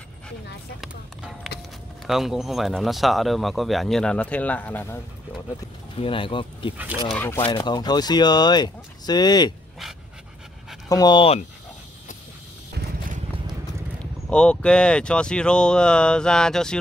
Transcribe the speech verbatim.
Không, cũng không phải là nó sợ đâu, mà có vẻ như là nó thấy lạ, là nó kiểu nó thích. Như này có kịp uh, có quay được không? Thôi Si ơi, Si không ổn. Ok, cho Siro uh, ra cho Siro.